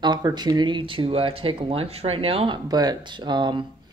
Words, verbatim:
opportunity to uh, take lunch right now, but um,